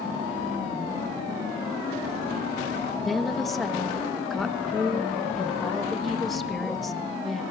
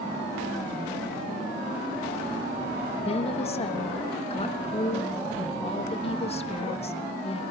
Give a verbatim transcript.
Then of a sudden God flew, and all the evil spirits went